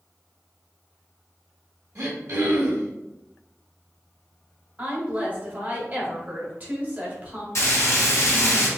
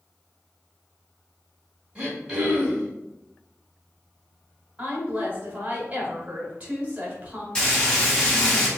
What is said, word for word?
I'm blessed if I ever heard of two such pumps.